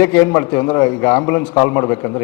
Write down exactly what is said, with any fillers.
ಏನು ಮಾಡ್ತೀವಿ ಅಂದರೆ ಈಗ ಆಂಬ್ಯುಲೆನ್ಸ್ ಕಾಲ್ ಮಾಡಬೇಕಂದ್ರೆ